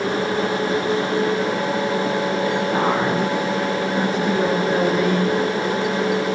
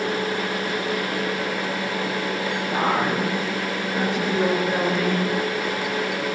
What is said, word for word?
Darn. That's the old building.